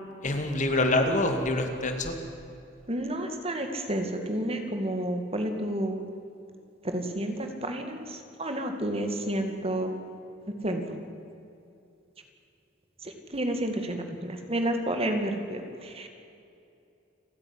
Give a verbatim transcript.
¿Es un libro largo o un libro extenso? No es tan extenso, tiene como, ponle tú, trescientas páginas. Oh, no, tiene ciento ochenta. Sí, tiene ciento ochenta páginas. Me las puedo leer muy rápido.